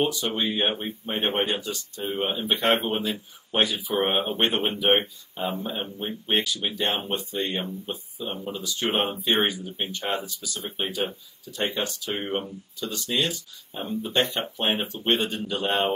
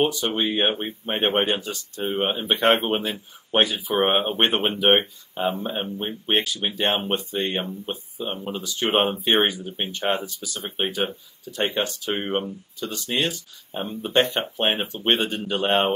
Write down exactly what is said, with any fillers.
So we uh, we made our way down just to uh, Invercargill and then waited for a, a weather window, um, and we we actually went down with the um, with um, one of the Stewart Island ferries that have been chartered specifically to to take us to um, to the Snares. Um, the backup plan, if the weather didn't allow